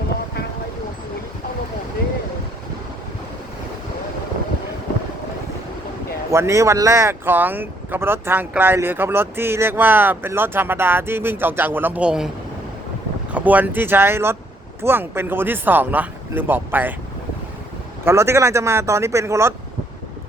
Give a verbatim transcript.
รอทางอะไรอยู่หมุนเข้าระบบนี้วันนี้วันแรกของขับรถทางไกลหรือขับรถที่เรียกว่าเป็นรถธรรมดาที่วิ่งออกจากหัวลำโพงขบวนที่ใช้รถพ่วงเป็นขบวนที่สองเนาะลืมบอกไปกับรถที่กำลังจะมาตอนนี้เป็นรถ